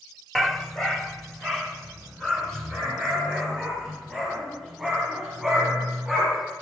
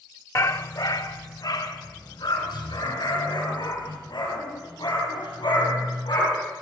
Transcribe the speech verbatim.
(no speech)